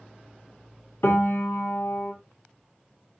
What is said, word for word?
(no speech)